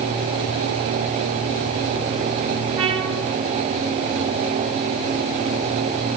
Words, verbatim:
(no speech)